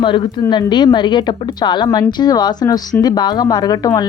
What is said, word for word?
మరుగుతుందండి. మరిగేటప్పుడు చాలా మంచి వాసన వస్తుంది. బాగా మరగటం వల్ల